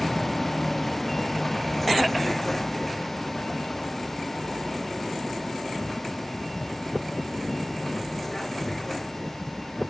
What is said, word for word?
(no speech)